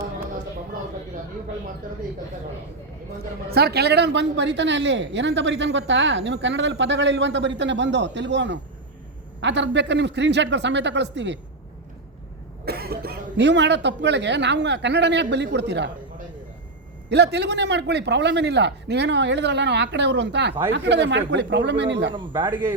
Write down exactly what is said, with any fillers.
Sir ಕೆಳಗಡೆ ಬಂದು ಬರೀತಾನೆ, ಅಲ್ಲಿ ಏನಂತ ಬರೀತಾನೆ ಗೊತ್ತಾ, ನಿಮ್ಗೆ ಕನ್ನಡದಲ್ಲಿ ಪದಗಳಿಲ್ವಂತ ಬರೀತಾನೆ ಬಂದು ತೆಲುಗುವನು. ಆ ಥರದ್ದು ಬೇಕಾದ್ರೆ ನಿಮ್ಮ ಸ್ಕ್ರೀನ್ಶಾಟ್ಗಳು ಸಮೇತ ಕಳಿಸ್ತೀವಿ. ನೀವು ಮಾಡೋ ತಪ್ಪುಗಳಿಗೆ ನಾವು ಕನ್ನಡನೇ ಯಾಕೆ ಬಲಿ ಕೊಡ್ತೀರಾ? ಇಲ್ಲ ತೆಲುಗುನೇ ಮಾಡ್ಕೊಳ್ಳಿ, ಪ್ರಾಬ್ಲಮ್ ಏನಿಲ್ಲ. ನೀವೇನೋ ಹೇಳಿದ್ರಲ್ಲ ನಾವು ಆ ಕಡೆ ಅವರು ಅಂತ, ಆ ಕಡೆ ಮಾಡ್ಕೊಳ್ಳಿ, ಪ್ರಾಬ್ಲಮ್ ಏನಿಲ್ಲ.